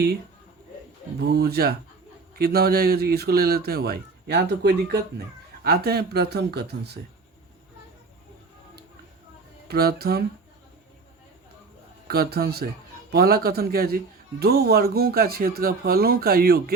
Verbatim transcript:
भुजा कितना हो जाएगा जी, इसको ले लेते हैं वाई। यहाँ तो कोई दिक्कत नहीं। आते हैं प्रथम कथन से। प्रथम कथन से पहला कथन क्या है जी, दो वर्गों का क्षेत्रफलों का योग